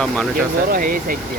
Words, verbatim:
মানুষ আছে।